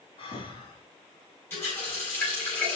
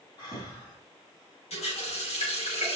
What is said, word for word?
(no speech)